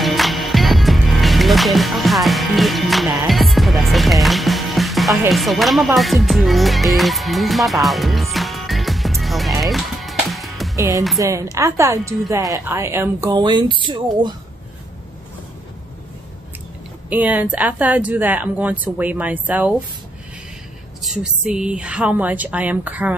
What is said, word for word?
looking a hot mess, but that's okay. Okay, so what I'm about to do is move my bowels, okay? And then after I do that, I am going to, and after I do that, I'm going to weigh myself to see how much I am currently